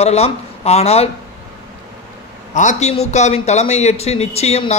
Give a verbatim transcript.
வரலாம். ஆனால் அதிமுகவின் தலைமையேற்று நிச்சயம்